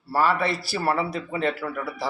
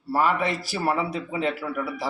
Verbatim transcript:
మాట ఇచ్చి మడం తిప్పుకుంటే ఎట్లుంటాడు